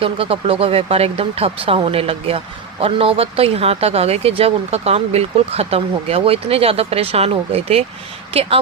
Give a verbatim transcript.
उनका कपड़ों का व्यापार एकदम ठप सा होने लग गया और नौबत तो यहाँ तक आ गई कि जब उनका काम बिल्कुल ख़त्म हो गया, वो इतने ज़्यादा परेशान हो गए थे कि अब